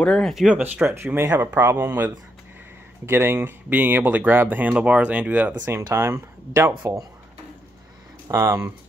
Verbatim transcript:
If you have a stretch, you may have a problem with getting, being able to grab the handlebars and do that at the same time. Doubtful. Um,